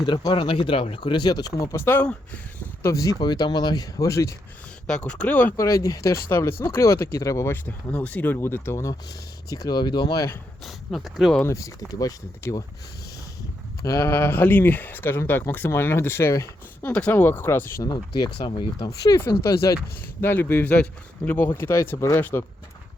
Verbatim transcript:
Гідропара на гідравліку. Розеточку ми поставимо, то в зіпові там вона лежить також крила передні, теж ставляться. Ну, крила такі треба, бачите, воно усилювати буде, то воно ці крила відламає. Ну, крила вони всіх такі, бачите, такі о, е, галімі, скажімо так, максимально дешеві. Ну, так само, як красочно, ну, ти як саме їх там в шифінг взяти, далі би взяти любого китайця, береш, то